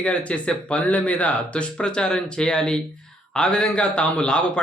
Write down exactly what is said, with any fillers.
గారు చేసే పనుల మీద దుష్ప్రచారం చేయాలి, ఆ విధంగా తాము లాభపడ